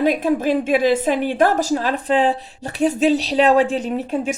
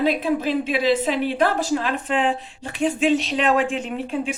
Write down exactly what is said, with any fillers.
انا كنبغي ندير سنيده باش نعرف القياس ديال الحلاوه ديالي ملي كندير